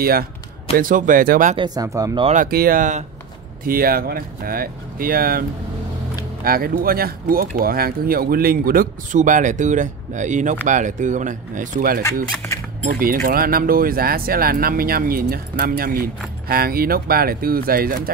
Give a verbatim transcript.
Thì uh, bên shop về cho các bác cái sản phẩm đó là cái uh, thìa các bác này. Đấy, cái uh, à cái đũa nhá, đũa của hàng thương hiệu Winling của Đức, Su ba không bốn đây. Đấy, inox ba không bốn các bác này. Đấy, Su ba không bốn. Một vỉ này có là năm đôi, giá sẽ là năm mươi lăm nghìn nhá, năm mươi lăm nghìn. Hàng inox ba không bốn dày dẫn chắc